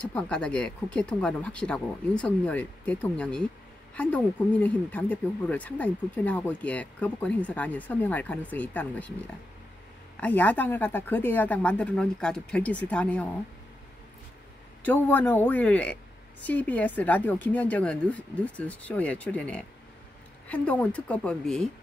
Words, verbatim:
첫판 까닭에 국회 통과는 확실하고 윤석열 대통령이 한동훈 국민의힘 당대표 후보를 상당히 불편해하고 있기에 거부권 행사가 아닌 서명할 가능성이 있다는 것입니다. 아, 야당을 갖다 거대 야당 만들어 놓으니까 아주 별짓을 다 하네요. 조 후보는 오일 씨비에스 라디오 김현정의 뉴스, 뉴스쇼에 출연해 한동훈 특검법이